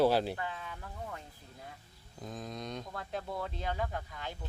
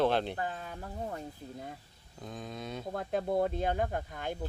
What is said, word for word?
ครับนี่ปลามาง่อยสินะเพราะว่าแต่โบเดียวแล้วก็ขายบ่